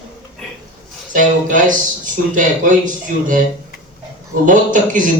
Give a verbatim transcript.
चाहे वो Christ shoot है, कोई इंस्टीट्यूट है, वो बहुत तक की